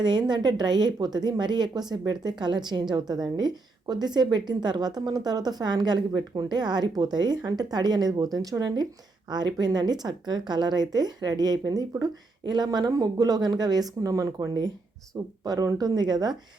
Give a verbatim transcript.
అది ఏంటంటే డ్రై అయిపోతుంది. మరీ ఎక్కువసేపు పెడితే కలర్ చేంజ్ అవుతుందండి. కొద్దిసేపు పెట్టిన తర్వాత మనం తర్వాత ఫ్యాన్ గాలికి పెట్టుకుంటే ఆరిపోతాయి, అంటే తడి అనేది పోతుంది. చూడండి ఆరిపోయిందండి, చక్కగా కలర్ అయితే రెడీ అయిపోయింది. ఇప్పుడు ఇలా మనం ముగ్గులో కనుక వేసుకున్నాం అనుకోండి సూపర్ ఉంటుంది కదా.